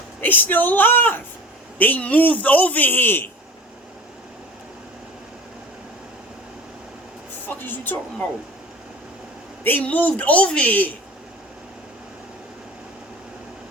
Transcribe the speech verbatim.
They still alive. They moved over here. What the fuck is you talking about? They moved over here.